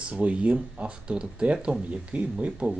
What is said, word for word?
своїм авторитетом, який ми повинні